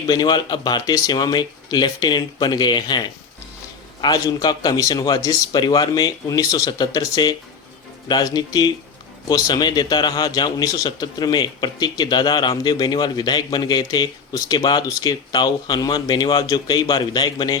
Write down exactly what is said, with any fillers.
बेनीवाल अब भारतीय सेना में लेफ्टिनेंट बन गए हैं। आज उनका कमीशन हुआ। जिस परिवार में उन्नीस सौ सतहत्तर से राजनीति को समय देता रहा, जहां उन्नीस सौ सतहत्तर में प्रतीक के दादा रामदेव बेनीवाल विधायक बन गए थे, उसके बाद उसके ताऊ हनुमान बेनीवाल जो कई बार विधायक बने,